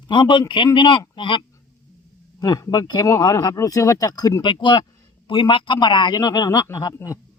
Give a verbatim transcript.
มาเบิ้งเข็มพี่น้องนะครับเบิ้งเข็มของเขานะครับรู้สึกว่าจะขึ้นไปกว่าปุ๋ยมักธรรมดาอยู่เนาะพี่น้องเนาะนะครับ